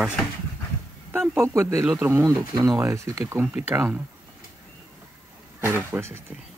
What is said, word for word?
Tampoco es del otro mundo que uno va a decir que es complicado, ¿no? Pero pues este